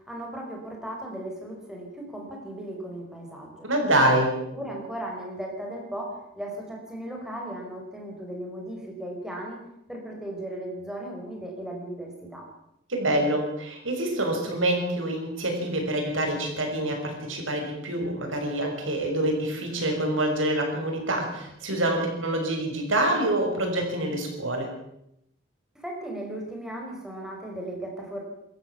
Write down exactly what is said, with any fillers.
hanno proprio portato a delle soluzioni più compatibili con il paesaggio. Ma dai! Oppure ancora nel Delta del Po le associazioni locali hanno ottenuto delle modifiche ai piani per proteggere le zone umide e la biodiversità. Che bello! Esistono strumenti o iniziative per aiutare i cittadini a partecipare di più, magari anche dove è difficile coinvolgere la comunità? Si usano tecnologie digitali o progetti nelle scuole? In effetti negli ultimi anni sono nate delle piattaforme